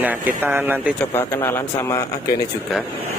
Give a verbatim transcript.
Nah, kita nanti coba kenalan sama agennya juga.